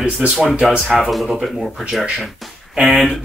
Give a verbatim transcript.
is this one does have a little bit more projection. And